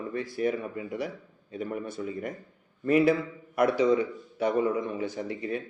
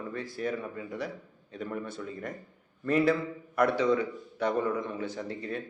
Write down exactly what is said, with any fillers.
கொண்டு போய் சேருங்க அப்படின்றத இது மூலமாக சொல்லிக்கிறேன். மீண்டும் அடுத்த ஒரு தகவலுடன் உங்களை சந்திக்கிறேன்.